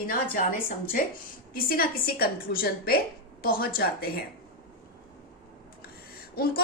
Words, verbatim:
बिना जाने समझे किसी ना किसी कंक्लूजन पे पहुंच जाते हैं। उनको